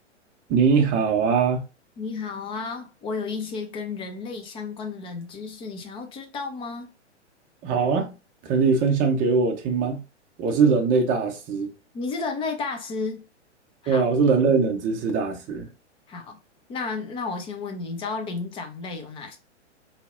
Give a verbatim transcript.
你好啊，你好啊，我有一些跟人类相关的冷知识，你想要知道吗？好啊，可以分享给我听吗？我是人类大师，你是人类大师。对啊，好，我是人类冷知识大师。好，那那我先问你，你知道灵长类有哪些？